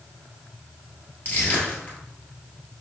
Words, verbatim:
(no speech)